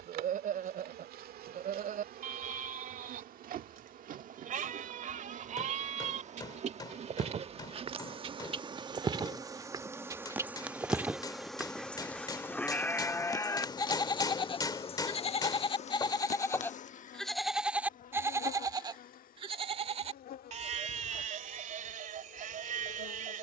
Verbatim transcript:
(no speech)